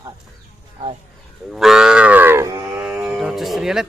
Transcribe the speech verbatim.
এটা হচ্ছে সিরিয়ালে